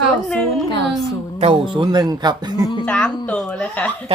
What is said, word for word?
เก้าศูนย์หนึ่งเก้าศูนย์หนึ่งครับสามตัวเลยค่ะ